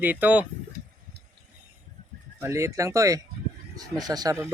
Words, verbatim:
dito. Maliit lang to eh. Masasarado.